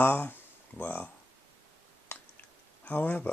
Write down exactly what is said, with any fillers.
Ah, well. However,